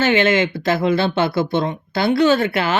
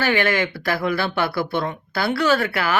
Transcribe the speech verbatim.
வேலைவாய்ப்பு தகவல் தான் பார்க்க போறோம். தங்குவதற்கு